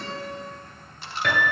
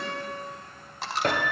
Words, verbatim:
(no speech)